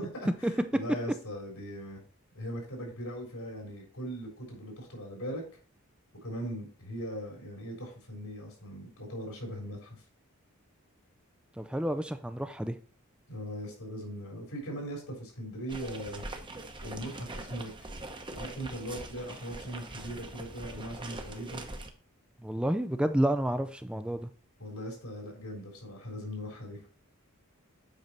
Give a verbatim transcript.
لا يا اسطى، دي هي مكتبه كبيره قوي فيها يعني كل الكتب اللي تخطر على بالك، وكمان هي يعني هي تحفه فنيه اصلا، تعتبر شبه المتحف. طب حلو يا باشا، احنا هنروحها دي. اه يا اسطى لازم. في كمان يا اسطى في اسكندريه المتحف اسمه، عارف انت دلوقتي تلاقي احواض سمك كبيره كده تلاقي جماعه سمك غريبه. والله بجد لا، انا ما اعرفش الموضوع ده. والله يا اسطى لا جامده بصراحه، لازم نروحها دي.